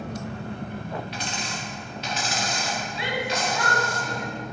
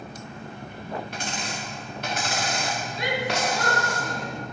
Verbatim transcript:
(no speech)